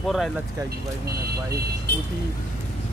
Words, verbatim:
por ahí la chica, भाई मैंने bike scooty